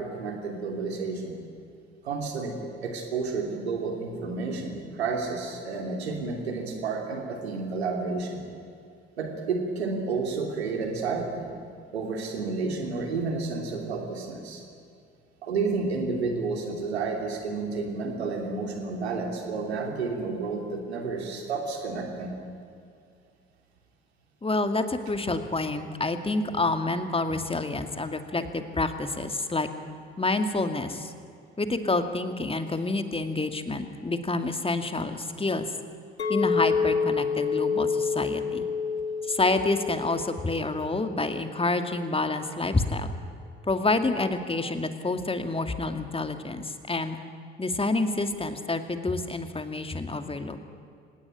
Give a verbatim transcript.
Connected globalization. Constant exposure to global information, crisis, and achievement can inspire empathy and collaboration. But it can also create anxiety, overstimulation, or even a sense of helplessness. How do you think individuals and societies can maintain mental and emotional balance while navigating a world that never stops connecting? Well, that's a crucial point. I think uh, mental resilience and reflective practices like mindfulness, critical thinking, and community engagement become essential skills in a hyper connected global society. Societies can also play a role by encouraging balanced lifestyle, providing education that fosters emotional intelligence, and designing systems that reduce information overload.